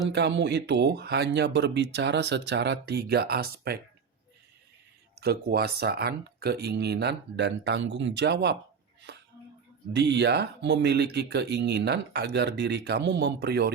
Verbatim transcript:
Kamu itu hanya berbicara secara tiga aspek: kekuasaan, keinginan, dan tanggung jawab. Dia memiliki keinginan agar diri kamu memprioritaskan